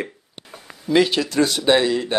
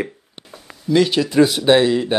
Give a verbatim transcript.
នេះជាទ្រឹស្ដី